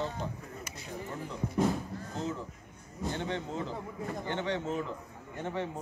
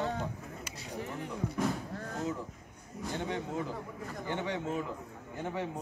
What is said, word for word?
రెండు మూడు ఎనభై మూడు ఎనభై మూడు ఎనభై మూడు